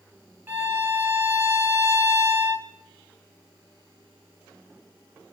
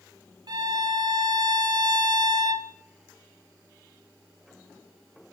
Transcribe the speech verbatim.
(no speech)